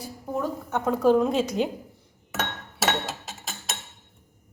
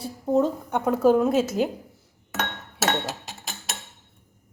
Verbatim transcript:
पूड आपण करून घेतली. हे बघा